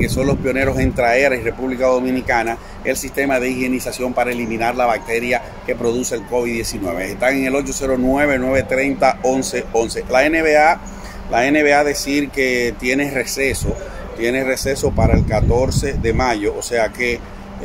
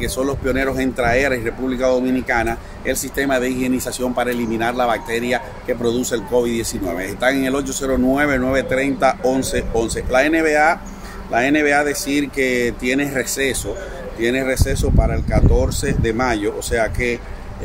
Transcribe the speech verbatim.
que son los pioneros en traer en República Dominicana el sistema de higienización para eliminar la bacteria que produce el COVID diecinueve. Están en el ocho cero nueve, nueve tres cero, once once. La N B A, la N B A decir que tiene receso, tiene receso para el catorce de mayo, o sea que